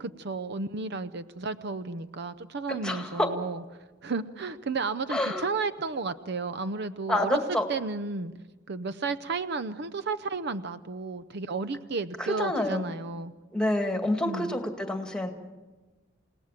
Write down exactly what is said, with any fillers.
그쵸. 언니랑 이제 두 살 터울이니까 그쵸. 쫓아다니면서 근데 아마 좀 귀찮아했던 것 같아요. 아무래도 아 어렸을 그쵸. 때는 그 몇 살 차이만 한두 살 차이만 나도 되게 어리게 크잖아요. 느껴지잖아요. 네. 엄청 크죠 음. 그때 당시엔.